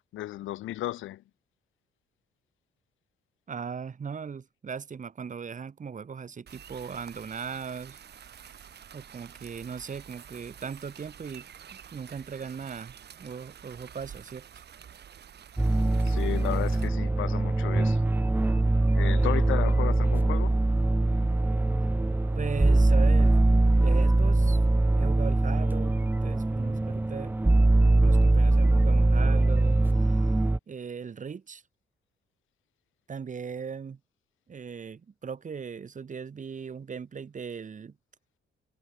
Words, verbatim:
desde el dos mil doce. Ah, no, l- lástima cuando dejan como juegos así tipo abandonados o como que, no sé, como que tanto tiempo y nunca entregan nada. O, o eso pasa, ¿cierto? Sí, la verdad es que sí, pasa mucho eso. Eh, ¿tú ahorita juegas algún juego? Pues, a ver, de Xbox he jugado el Halo, entonces digamos que ahorita con los compañeros también jugamos Halo, eh, el Reach, también eh, creo que esos días vi un gameplay del,